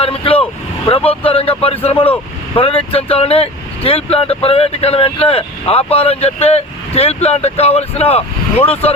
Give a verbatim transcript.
కార్మికులు ప్రభుత్వ రంగ పరిశ్రమలు పరిరక్షించాలని, స్టీల్ ప్లాంట్ ప్రైవేటీకరణ వెంటనే ఆపాలని చెప్పి స్టీల్ ప్లాంట్ కావలసిన మూడు